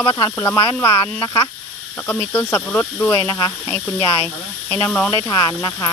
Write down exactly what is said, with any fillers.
มาทานผลไม้หวานๆนะคะแล้วก็มีต้นสับปะรดด้วยนะคะให้คุณยายให้น้องๆได้ทานนะคะ